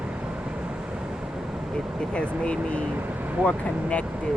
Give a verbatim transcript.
it, it has made me more connected